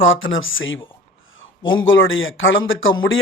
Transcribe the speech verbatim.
பிரார்த்தனை செய்வோம். உங்களுடைய கலந்துக்க முடிய